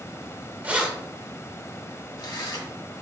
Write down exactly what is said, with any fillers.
(no speech)